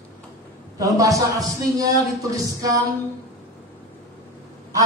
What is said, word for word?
Dalam bahasa aslinya dituliskan